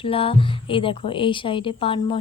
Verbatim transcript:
মশলা, এই দেখো এই সাইডে পান মশলা